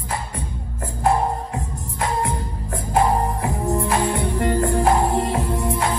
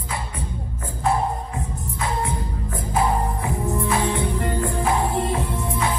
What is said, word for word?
(no speech)